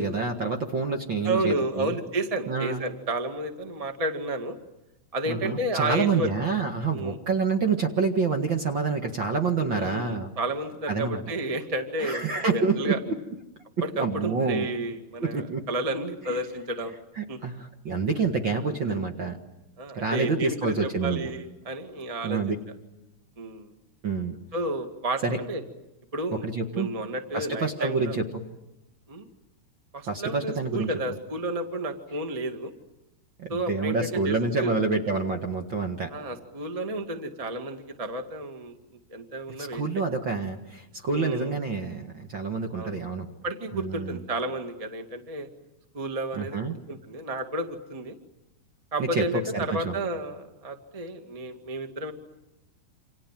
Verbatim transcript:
గదా! తర్వాత ఫోన్‌లొచ్చినాయి యూజ్ అవును. చేయనికి. అవును. చేశాను. ఆ! చేశాను. చాలా మందితోని మాట్లాడున్నాను. హుహు. అదేంటంటే ఆ చాలా ఏజ్ మందా? వరకు ఆహా! హ్మ్. ఒక్కళ్ళనంటే నువ్వు చెప్పలేకపోయావు అందుకని సమాధానం. ఇక్కడ చాలా మందున్నారా? హ్మ్. చాలా మందున్నారు అదనమాట. కాబట్టి ఏంటంటే జనరల్‌గా అప్పటికప్పుడు అమ్మో! మరి మన కలలన్నీ ప్రదర్శించడం. హ్మ్. ఆహ్, అందుకే ఇంత గ్యాపొచ్చిందనమాట. ఆ! అంటే రాలేదు దేని గురించి తీసుకోవాల్సొచ్చింది చెప్పాలి నువ్వు. అని అది. ఆలోచించా. హ్మ్. హ్మ్. సో, పాట్ సరే. అంటే ఇప్పుడు ఒకటి చెప్పు. ఇప్పుడు నువ్వన్నట్టు ఫస్ట్ నైట్ ఫస్ట్ దాని టైమ్‌లో గురించి చెప్పు. హ్మ్. ఫస్ట్ ఫస్ట్ ఫస్ట్ లెవెల్‌గా దాని స్కూల్ గురించి కదా! చెప్పు. స్కూల్‌లో ఉన్నప్పుడు నాకు ఫోన్ లేదు. సో, దేవుడా! అప్పుడేంటంటే స్కూల్లో జస్ట్ నుంచే మొదలుపెట్టావనమాట మొత్తం అంతా. ఆ! స్కూల్‌లోనే ఉంటుంది. చాలా మందికి తర్వాత ఎంత ఉన్నా స్కూల్లో వేస్టే. అదొక స్కూల్లో హ్మ్. నిజంగానే చాలా అవును. మందికుంటది. అవును. ఇప్పటికి హ్మ్. గుర్తుంటుంది చాలా మందికి. అదేంటంటే స్కూల్ లవ్ అనేది హుహు. గుర్తుంటుంది. నాకు కూడా గుర్తుంది. మీరు కాకపోతే చెప్పు ఏంటంటే ఒకసారి తర్వాత కొంచెం. అంటే నే మేమిద్దరం